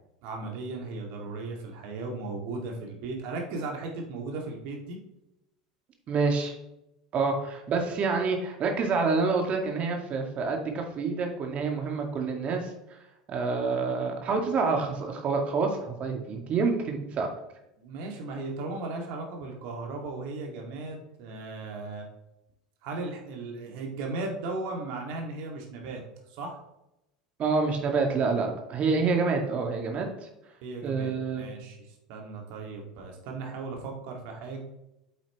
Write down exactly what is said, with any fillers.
عمليًا هي ضرورية في الحياة وموجودة في البيت، أركّز على حتّة موجودة في البيت دي؟ ماشي. اه بس يعني ركز على اللي انا قلت لك، ان هي في في قد كف ايدك، وان هي مهمه لكل الناس. أه حاول تسأل على خص- خوا- خواصها، طيب يمكن يمكن تساعدك. ماشي، ما هي طالما ما لهاش علاقة بالكهربا وهي جماد، آآ هل الح ال الجماد دوًّا معناها إن هي مش نبات، صح؟ اه مش نبات، لا لا لا، هي هي جماد، اه هي جماد. هي جماد، أه ماشي. استنى طيب، استنى احاول افكر في حاجة.